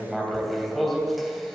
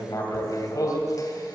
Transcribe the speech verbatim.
Marco Rubio's host.